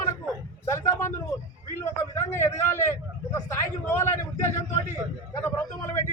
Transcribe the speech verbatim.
దళిత బంధువులు వీళ్ళు ఒక విధంగా ఎదగాలి, ఒక స్థాయికి పోవాలనే ఉద్దేశంతో గత ప్రభుత్వంలో పెట్టి